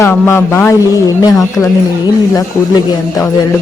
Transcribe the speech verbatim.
ಅಮ್ಮ ಬಾ ಇಲ್ಲಿ ಎಣ್ಣೆ ಹಾಕಲ್ಲ ನೀನು, ಏನಿಲ್ಲ ಕೂದಲಿಗೆ ಅಂತ ಒಂದೆರಡು